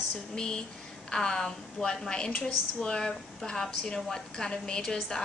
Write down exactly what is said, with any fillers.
suit me, um, what my interests were, perhaps, you know, what kind of majors that